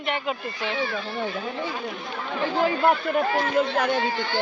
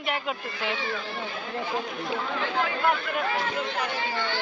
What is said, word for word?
করতেছে।